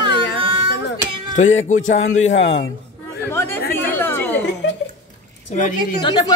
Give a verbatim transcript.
Estoy escuchando, hija. ¿Cómo decirlo? No te